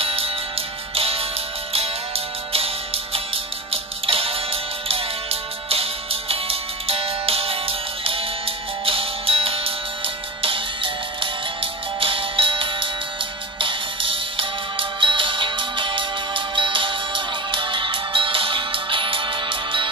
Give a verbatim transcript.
(no speech)